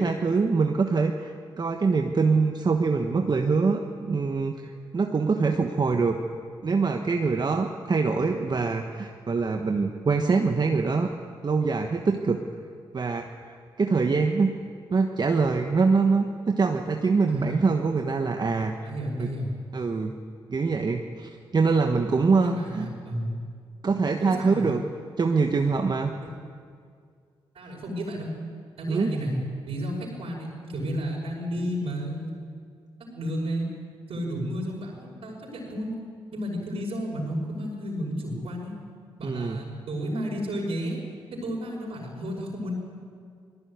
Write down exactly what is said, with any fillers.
Hai thứ mình có thể coi cái niềm tin sau khi mình mất lời hứa, ừm, nó cũng có thể phục hồi được nếu mà cái người đó thay đổi, và gọi là mình quan sát mình thấy người đó lâu dài thấy tích cực, và cái thời gian nó nó trả lời, nó nó nó nó cho người ta chứng minh bản thân của người ta là à người, hiểu. ừ, kiểu vậy. Cho nên là mình cũng ờ, Nhưng mà, ừm, có thể biết tha sao thứ không? được trong nhiều trường hợp mà. Tao lại không nghĩ vậy đâu. Tao nghĩ là Ừ. như này, lý do khách quan ấy, kiểu như là đang đi mà tắc đường này, trời đổ mưa giông bão, tao chấp nhận thôi. Nhưng mà những cái lý do mà nó cứ mang hơi hướng chủ quan ấy, bảo Ừ. là tối mai đi chơi nhé, thế tối mai nó bảo là thôi tao không muốn